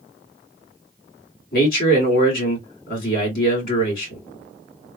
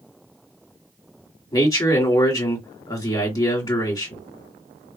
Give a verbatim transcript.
Nature and origin of the idea of duration.